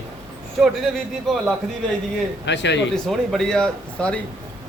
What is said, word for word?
ਝੋਟੀ ਦੇ ਵੀਰ ਦੀ ਭਾਵੇਂ ਲੱਖ ਦੀ ਵੇਚ ਦਈਏ। ਅੱਛਾ ਜੀ, ਝੋਟੀ ਸੋਹਣੀ ਬੜੀ ਆ ਸਾਰੀ,